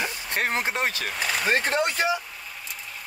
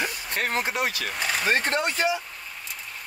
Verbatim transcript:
Geef me een cadeautje. Wil je een cadeautje?